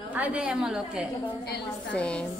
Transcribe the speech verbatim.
Ah, de Moloke. Sí.